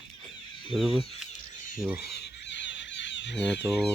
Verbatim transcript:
બરાબર જો અહીંયા તો